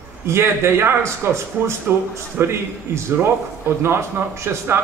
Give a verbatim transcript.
je dejansko spustil stvari iz rok, odnosno šestnajst